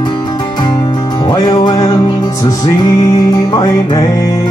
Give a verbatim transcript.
Why you went to see my name?